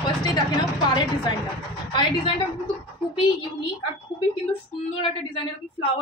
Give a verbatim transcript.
ফার্স্টেই দেখে নাও পাড়ের ডিজাইনটা। পাড়ের ডিজাইনটা কিন্তু খুবই ইউনিক আর খুবই কিন্তু সুন্দর একটা ডিজাইন, এরকম ফ্লাওয়ার